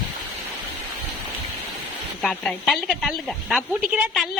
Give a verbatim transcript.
காட்டுறேன். தள்ளுக தள்ளுக, நான் பூட்டிக்கிறேன், தள்ளு.